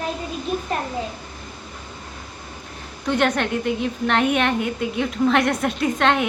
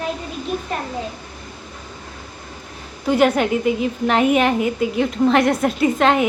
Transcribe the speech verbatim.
काहीतरी गिफ्ट आणलंय तुझ्यासाठी. ते गिफ्ट नाही आहे, ते गिफ्ट माझ्यासाठीच आहे.